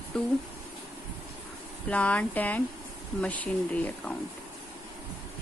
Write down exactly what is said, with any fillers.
to plant and machinery account.